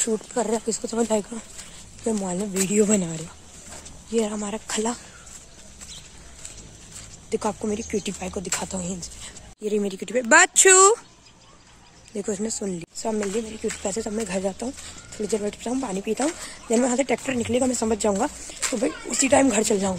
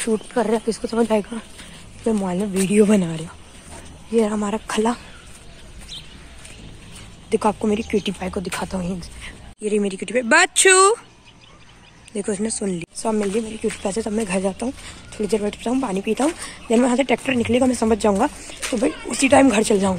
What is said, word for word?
Shoot कर रहे हैं, किसको समझ आएगा मैं मोबाइल में वीडियो बना रही हूँ। ये हमारा खला, देखो आपको मेरी क्यूटी पाई को दिखाता हूँ। ये रही मेरी क्यूटी पाई बच्चू, देखो उसने सुन ली। सब मिल गई मेरी क्यूटी पाई से। तब मैं घर जाता हूँ, थोड़ी देर बैठता हूँ, पानी पीता हूँ, देन वहाँ से ट्रैक्टर निकलेगा, मैं समझ जाऊँगा तो भाई उसी टाइम घर चल जाऊँगा।